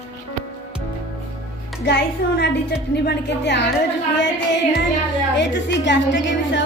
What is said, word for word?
guys ਹੁਣ ਸਾਡੀ ਚਟਨੀ ਬਣ ਕੇ ਤਿਆਰ ਹੋ ਚੁੱਕੀ ਹੈ ਤੇ ਇਹ ਤੁਸੀਂ ਗੈਸਟ ਅੱਗੇ ਵੀ